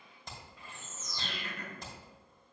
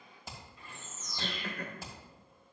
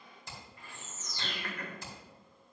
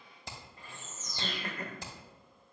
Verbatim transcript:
(no speech)